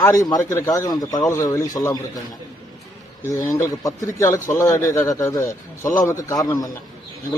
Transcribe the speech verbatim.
யாரை மறைக்கிறதுக்காக அந்த தகவல் வெளியே சொல்லாமல் இருக்காங்க. இது எங்களுக்கு பத்திரிகையாளருக்கு சொல்ல வேண்டிய சொல்லாமலுக்கு காரணம் என்ன?